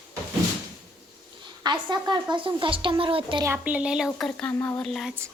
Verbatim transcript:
आज सकाळपासून कस्टमर होत तरी आपल्याला लवकर काम आवरलं आज.